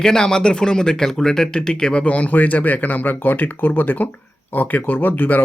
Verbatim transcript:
এখানে আমাদের ফোনের মধ্যে ক্যালকুলেটরটি ঠিক এভাবে অন হয়ে যাবে। এখানে আমরা গট ইট করব, দেখুন ওকে করব, দুইবার